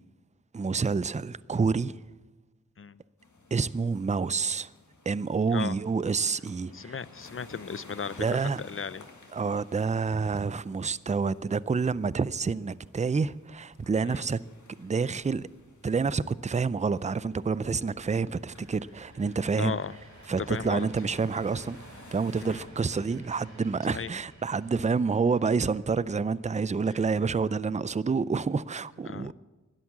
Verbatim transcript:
مسلسل كوري اسمه ماوس، ام او اه يو اس اي. سمعت سمعت الاسم ده على فكرة، حد ده قال لي عليه. اه ده في مستوى ده, ده كل لما تحس انك تايه تلاقي نفسك داخل، تلاقي نفسك كنت فاهم غلط. عارف انت كل ما تحس انك فاهم فتفتكر ان انت فاهم، اه اه تمام فتطلع ان اه انت مش فاهم حاجة اصلا، فاهم، وتفضل في القصة دي لحد ما ايوه لحد فاهم ما هو بقى يسنطرك زي ما انت عايز، يقولك لا يا باشا هو ده اللي انا اقصده اه